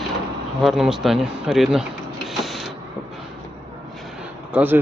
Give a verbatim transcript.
в гарному стані, рідна. Показую